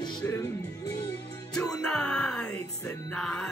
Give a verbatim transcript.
Tonight, the night.